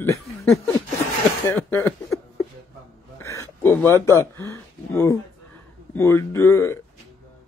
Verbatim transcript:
Kò má tà mo mo dúró.